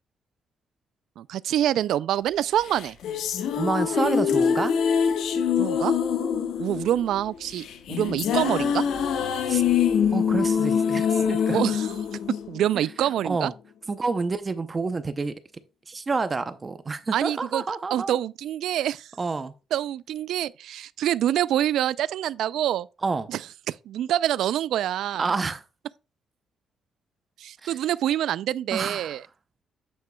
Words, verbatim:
어, 같이 해야 되는데 엄마가 맨날 수학만 해. 엄마가 수학이 더 좋은가? 그런가? 뭐 우리 엄마 혹시 우리 엄마 이과머리인가? 어, 그럴 수도 있어요. 어, 우리 엄마 이과머리인가? 어, 국어 문제집은 보고서 되게 이렇게 싫어하더라고. 아니 그거 어, 너무 웃긴 게 어. 너무 웃긴 게 그게 눈에 보이면 짜증난다고 어. 문갑에다 넣어놓은 거야. 아. 그 눈에 보이면 안 된대.